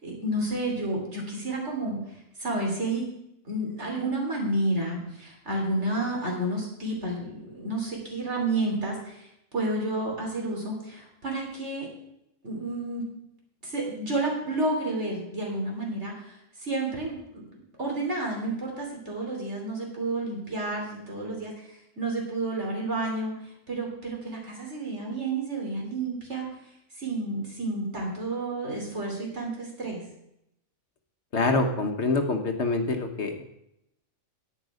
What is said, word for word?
eh, no sé, yo, yo quisiera como saber si hay mm, alguna manera, alguna, algunos tips, al- no sé qué herramientas puedo yo hacer uso para que mm, se- yo la logre ver de alguna manera siempre ordenada, no importa si todos los días no se pudo limpiar, si todos los días no se pudo lavar el baño, pero, pero que la casa se vea bien y se vea limpia, sin, sin tanto esfuerzo y tanto estrés. Claro, comprendo completamente lo que